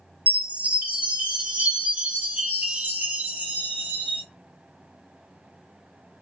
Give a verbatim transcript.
(no speech)